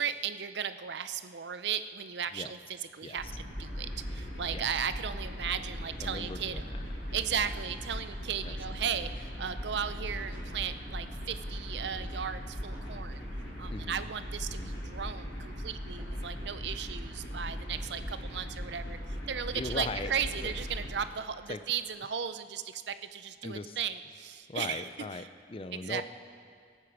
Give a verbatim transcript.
and you're gonna grasp more of it when you actually Yeah. physically have Yes. to do it. Like, Yeah. I I could only imagine, like, A telling a numbers kid game. exactly, telling a kid, you know, That's "Hey, uh, go out here and plant, like, fifty, uh, yards full of corn, um, and I Mhm. want this to be grown completely with, like, no issues by the next, like, couple months or whatever." They're gonna look at you like you're Right. crazy. They're just gonna drop the ho It's the like seeds in the holes and just expect it to just do and its just thing. right, right. You know, no Exact